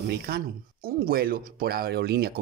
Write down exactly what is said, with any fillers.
americano. Un vuelo por aerolínea